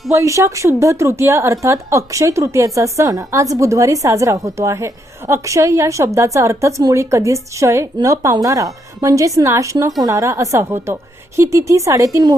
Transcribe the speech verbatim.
वैशाख शुद्ध तृतीया अर्थात अक्षय तृतीयेचा सण आज बुधवारी साजरा होतो आहे। अक्षय या शब्दाचा अर्थच मुळी कधीच क्षय न पावणारा म्हणजेच नाश न होणारा असा होतो। ही तिथी साडेतीन